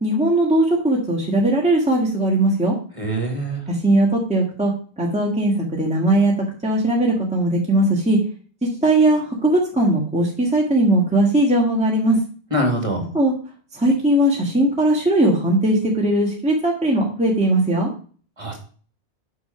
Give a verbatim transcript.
日本の動植物を調べられるサービスがありますよ。へえ。写真を撮っておくと画像検索で名前や特徴を調べることもできますし、自治体や博物館の公式サイトにも詳しい情報があります。なるほど。あと、最近は写真から種類を判定してくれる識別アプリも増えていますよ。あ、